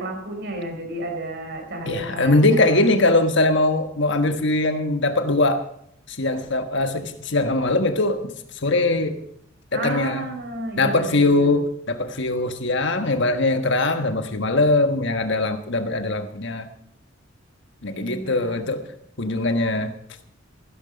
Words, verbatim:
lampunya ya, jadi ada Ya, cahayanya. mending kayak gini kalau misalnya mau mau ambil view yang dapat dua siang sa- eh, siang sama malam itu sore datangnya Ah, iya dapat iya view iya. dapat view siang ibaratnya yang terang sama view malam yang ada lampu dapat ada lampunya. Nah, kayak gitu untuk kunjungannya.